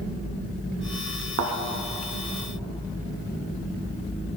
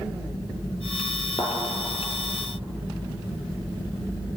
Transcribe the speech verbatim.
(no speech)